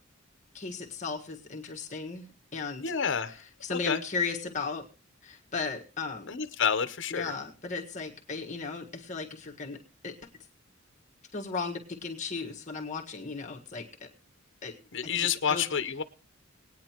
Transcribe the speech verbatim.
case itself is interesting and Yeah. something I'm Okay. curious about. But um, And that's valid for sure. yeah, but it's like I, you know, I feel like if you're gonna, it, it feels wrong to pick and choose what I'm watching. You know, it's like it, it, I You think just I watch would. what you want.